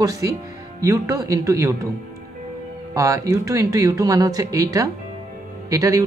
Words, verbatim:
করছি you two into you to you two into you two মানে হচ্ছে এইটা, এটার ইউ